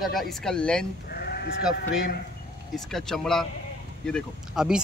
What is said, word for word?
इसका लेंथ, इसका फ्रेम, इसका चमड़ा, ये देखो अभी